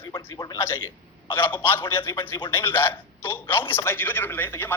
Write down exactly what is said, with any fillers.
Three point three volt मिलना चाहिए। अगर आपको पांच वोल्ट या थ्री पॉइंट थ्री वोल्ट नहीं मिल रहा है तो ग्राउंड की सप्लाई जीरो जीरो मिल रही है, तो ये